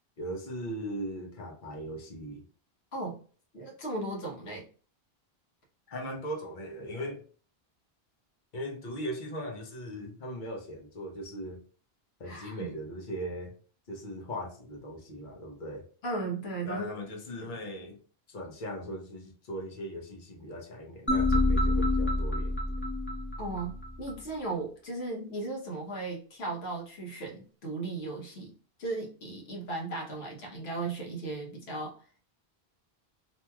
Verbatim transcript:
有的是卡牌游戏，哦，那这么多种类。还蛮多种类的。因为因为独立游戏通常就是他们没有钱做，就是很精美的这些就是画质的东西嘛，对不对？嗯，对，都是。那他们就是会转向说是做一些游戏性比较强一点，那种类就会比较多元一点。哦，你之前有就是你是怎么会跳到去选独立游戏？就是以一般大众来讲，应该会选一些比较